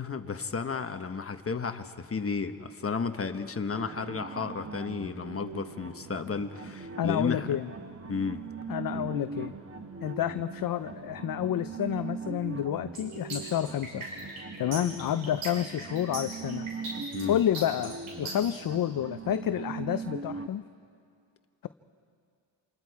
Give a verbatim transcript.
بس انا لما هكتبها هستفيد ايه؟ اصل انا متهيأليش ان انا هرجع اقرا تاني لما اكبر في المستقبل. انا اقول لك ايه امم انا اقول لك ايه انت احنا في شهر احنا اول السنه مثلا دلوقتي احنا في شهر خمسة، تمام؟ عدى خمس شهور على السنه. قول لي بقى الخمس شهور دول فاكر الاحداث بتاعهم؟